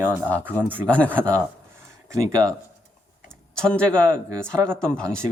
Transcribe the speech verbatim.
아, 그건 불가능하다. 그러니까 천재가 그 살아갔던 방식을